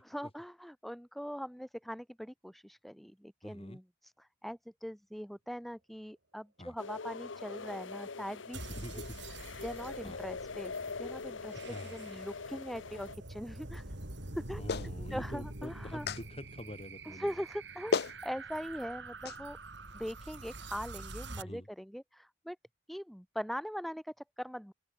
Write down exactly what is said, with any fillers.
हुँ, हुँ। उनको हमने सिखाने की बड़ी कोशिश करी, हुँ, लेकिन हुँ। एज़ इट इज़ ये होता है ना कि अब जो हाँ। हवा-पानी चल रहा है ना, sadly speaking, they are not interested, they are not interested हाँ। Even looking at your kitchen. ओह! ये तो बहुत बहुत दुखद खबर है मतलब ये। ऐसा ही है, मतलब वो देखेंगे, खा लेंगे, मज़े हुँ। करेंगे, बट ये बनाने-वनाने का चक्कर मत